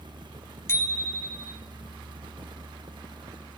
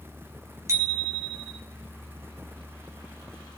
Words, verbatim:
(no speech)